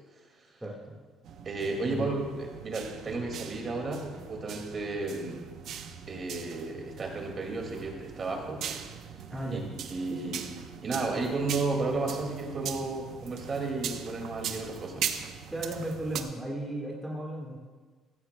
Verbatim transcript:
Certo. Eh, oye, Pablo, eh, mira, tengo que salir ahora, justamente eh, estaba esperando un pedido, así que está abajo. Ah, bien. Y, y nada, ahí con uno, con otro pasó, así que podemos conversar y ponernos al día de otras cosas. Ya, ya no hay problema, ahí, ahí estamos hablando.